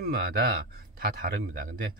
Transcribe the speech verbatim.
마다 다 다릅니다. 근데